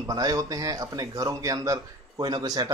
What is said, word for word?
बनाए होते हैं अपने घरों के अंदर कोई ना कोई सेटअप